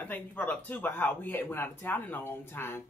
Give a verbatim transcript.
I think you brought up too about how we hadn't went out of town in a long time.